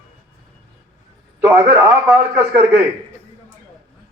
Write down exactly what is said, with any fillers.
तो अगर आप आड़ कस कर गए